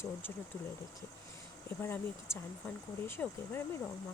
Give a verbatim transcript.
ওর জন্য তুলে রেখে এবার আমি ওকে চান ফান করে এসে ওকে এবার আমি রং